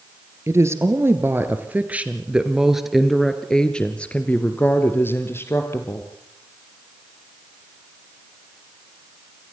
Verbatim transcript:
It is only by a fiction that most indirect agents can be regarded as indestructible.